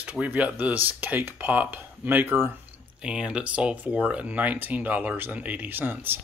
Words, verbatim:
We've got this cake pop maker, and it sold for nineteen dollars and eighty cents.